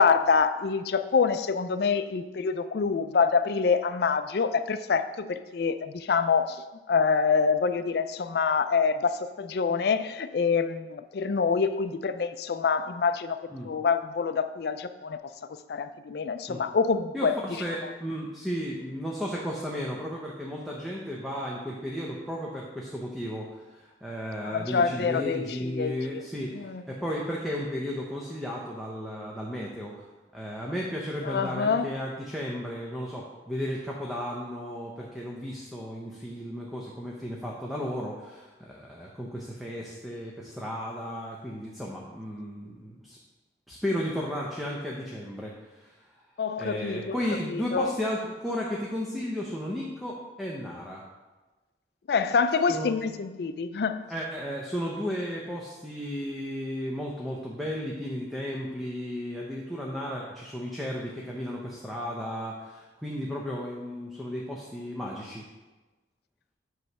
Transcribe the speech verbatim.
Guarda, il Giappone secondo me il periodo clou va da aprile a maggio, è perfetto perché diciamo, eh, voglio dire, insomma, è bassa stagione ehm, per noi e quindi per me, insomma, immagino che Mm. trovare un volo da qui al Giappone possa costare anche di meno, Mm. insomma, o Io comunque diciamo. forse, mm, sì, non so se costa meno, proprio perché molta gente va in quel periodo proprio per questo motivo, eh, Ah, dei già è vero dei ciliegi, ciliegi. sì, Mm. e poi perché è un periodo consigliato dal, dal meteo. Eh, a me piacerebbe andare anche Ah, a dicembre, non lo so, vedere il Capodanno, perché l'ho visto in film, cose come fine fatto da loro, eh, con queste feste per strada, quindi insomma, mm, s- spero di tornarci anche a dicembre. ho Eh, capito, ho Poi due posti capito. ancora che ti consiglio sono Nicco e Nara. Pensa, anche questi mai Sono, sentiti. eh, eh, sono due posti molto molto belli, pieni di templi, addirittura a Nara ci sono i cervi che camminano per strada, quindi proprio eh, sono dei posti magici.